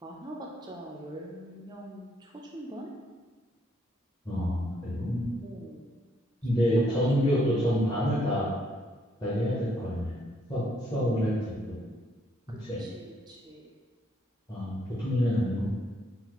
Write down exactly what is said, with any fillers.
많아봤자 열 명 초중반? 어, 그래도. 어, 근데 생각보다 전교도 적구나. 전반을 다 관리해야 될 거 아니야. 수학, 수학을 할 때도. 그치? 그치, 그치. 아, 보통 일이 아니고.